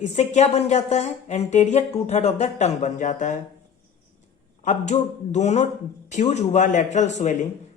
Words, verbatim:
इससे क्या बन जाता है, anterior to third of the tongue बन जाता है। अब जो दोनों फ्यूज हुआ लेटरल स्वेलिंग,